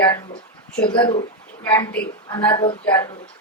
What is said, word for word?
sugar ఇలాంటి అనారోగ్యాలు